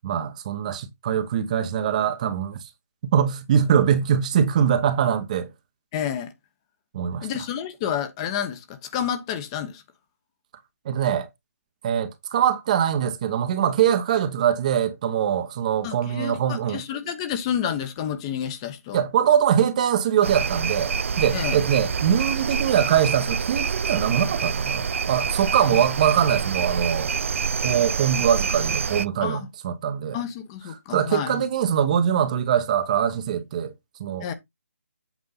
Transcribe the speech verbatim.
まあ、そんな失敗を繰り返しながら、多分、いろいろ勉強していくんだな、なんてええ。で、思いました。その人はあれなんですか、捕まったりしたんですか？えっとね、えっと、捕まってはないんですけども、結局まあ契約解除という形で、えっともう、そのあ、コンビニの本、契約か、え、うん、それだけで済んだんですか、持ち逃げしたいや、人。もともとも閉店する予定だったんで、で、えっとえね、民事的には返したんですけど、刑事的には何もなかったのかな。あ、そっからもうわ、わかんないです。もうあの、こう本部預かりの法務対応になっあ、てしまったんで、あ、そっかそっか、ただ結はい。果的にそのごじゅうまん取り返したから安心せえって、その、ええ。